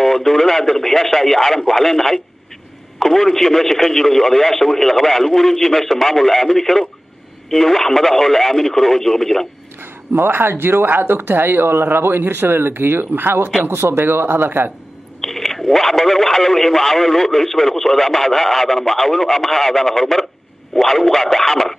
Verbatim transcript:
dawladaha darbiyaasha iyo caalamka waxa leenahay community meesha ka jiro iyo odayaasha wixii la qabaa lagu wareejiyo meesha maamul la aamini karo iyo wax madaxo la aamini karo oo jooga ma jiraan ma waxa jiro waxaad ogtahay oo la rabo in Hirshabelle la geeyo maxaa waqtigan ku soo beego hadalkaaga wax badan waxa la wixii mucaawino loo Hirshabelle ku socda ama ha ahaadana mucaawino ama ha ahaadana horumar waxa lagu qaataa xamar